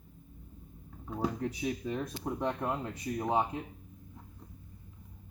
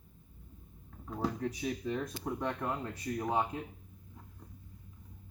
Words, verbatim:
And we're in good shape there, so put it back on, make sure you lock it.